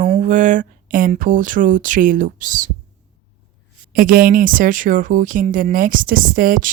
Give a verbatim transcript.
over and pull through three loops. Again, insert your hook in the next stitch